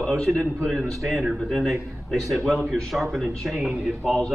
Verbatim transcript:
OSHA didn't put it in the standard, but then they, they said, well, if you're sharpening chain, it falls